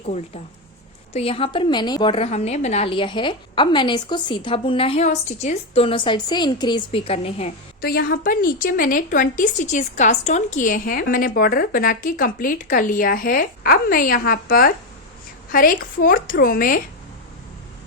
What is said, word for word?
उल्टा। तो यहाँ पर मैंने बॉर्डर हमने बना लिया है। अब मैंने इसको सीधा बुनना है और स्टिचेस दोनों साइड से इंक्रीज भी करने हैं। तो यहाँ पर नीचे मैंने बीस स्टिचेस कास्ट ऑन किए हैं। मैंने बॉर्डर बना के कंप्लीट कर लिया है। अब मैं यहाँ पर हर एक फोर्थ रो में